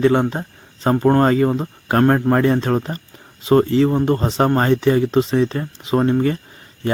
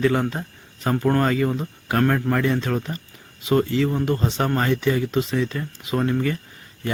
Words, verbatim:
ಇಲ್ಲ ಅಂತ ಸಂಪೂರ್ಣವಾಗಿ ಒಂದು ಕಮೆಂಟ್ ಮಾಡಿ ಅಂತ ಹೇಳ್ತಾ, ಸೊ ಈ ಒಂದು ಹೊಸ ಮಾಹಿತಿಯಾಗಿತ್ತು ಸ್ನೇಹಿತರೆ. ಸೊ ನಿಮಗೆ